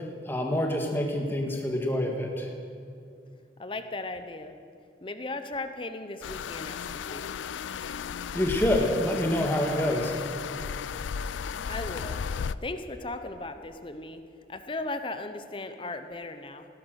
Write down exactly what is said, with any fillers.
uh, more just making things for the joy of it. I like that idea. Maybe I'll try painting this weekend. You should. Let me know how it goes. I will. Thanks for talking about this with me. I feel like I understand art better now.